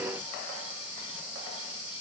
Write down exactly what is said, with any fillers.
(no speech)